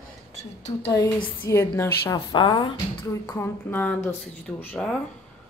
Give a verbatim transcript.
Czyli tutaj jest jedna szafa, trójkątna, dosyć duża.